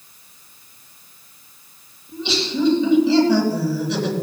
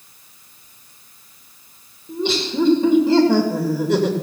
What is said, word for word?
(no speech)